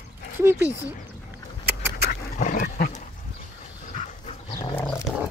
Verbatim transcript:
Give me a piece.